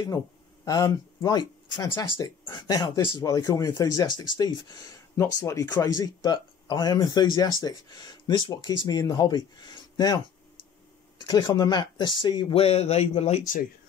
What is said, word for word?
signal. Um, right, fantastic. Now, this is why they call me Enthusiastic Steve. Not slightly crazy, but I am enthusiastic. And this is what keeps me in the hobby. Now, click on the map. Let's see where they relate to.